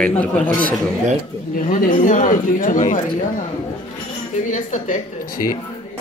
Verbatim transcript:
Dopo passo dopo. Devi resta a te. Sì.